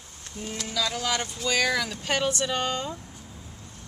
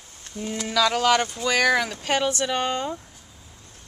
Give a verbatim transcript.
Not a lot of wear on the pedals at all.